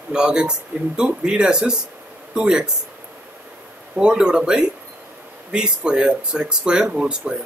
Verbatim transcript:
log x into v dash is two x whole divided by v square. So x square whole square.